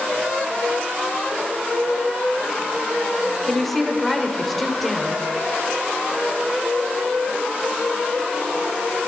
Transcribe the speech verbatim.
Can you see the bride if you stoop down?